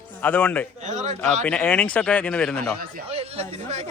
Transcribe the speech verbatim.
അതുകൊണ്ട് പിന്നെ ഏണിങ്സ് ഒക്കെ ഇതിന് വരുന്നുണ്ടോ?